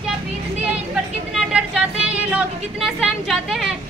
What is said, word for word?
क्या बीतती है इन पर, कितना डर जाते हैं ये लोग, कितना सहम जाते हैं।